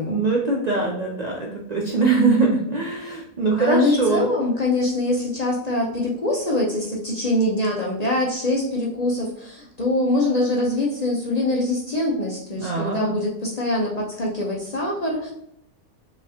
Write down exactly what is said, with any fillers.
Ну, это да, да-да, это точно. Ну, А в хорошо. целом, конечно, если часто перекусывать, если в течение дня там пять-шесть перекусов, то может даже развиться инсулинорезистентность, то есть когда А, будет постоянно подскакивать сахар,